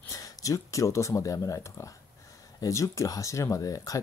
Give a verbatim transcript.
じゅっキロ落とすまでやめないとか、じゅっキロ走るまで帰っ